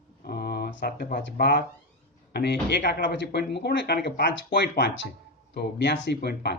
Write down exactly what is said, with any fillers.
સાત ને પાંચ બાર અને એક આંકડા પછી પોઈન્ટ મૂકવું ને, કારણ કે પાંચ પોઈન્ટ પાંચ છે તો બ્યાસી પોઈન્ટ પાંચ